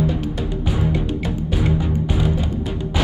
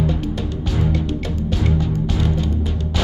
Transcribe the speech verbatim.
(no speech)